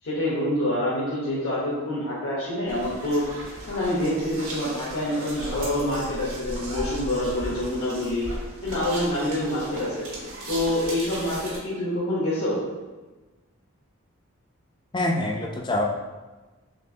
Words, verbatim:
সেটাই বন্ধু। আর আমি তো যেহেতু আগে কখনো ঢাকায় আসি নাই, আমার তো মানে আমি দেখছি যে তোমার ঢাকায় অনেক অনেক ভালো ভালো মার্কেট আছে, যেমন বসুন্ধরা বলি, যমুনা বলি, বিভিন্ন আরো অনেক নামি দামি মার্কেট আছে। তো এইসব মার্কেট কি তুমি কখনো গেছো? হ্যাঁ হ্যাঁ, এগুলো তো যাওয়া হয়।